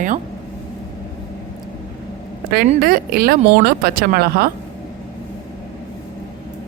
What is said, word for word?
ரெண்டு இல்லை மூணு பச்சை மிளகா,